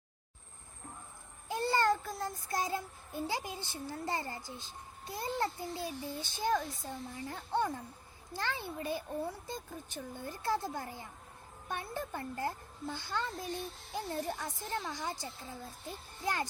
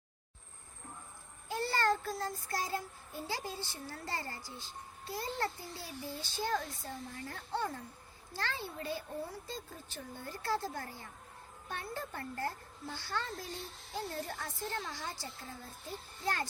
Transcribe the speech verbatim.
എല്ലാവർക്കും നമസ്കാരം. എൻ്റെ പേര് ശിവനന്ദ രാജേഷ്. കേരളത്തിൻ്റെ ദേശീയ ഉത്സവമാണ് ഓണം. ഞാൻ ഇവിടെ ഓണത്തെക്കുറിച്ചുള്ള ഒരു കഥ പറയാം. പണ്ട് പണ്ട് മഹാബലി എന്നൊരു അസുര മഹാചക്രവർത്തി രാജ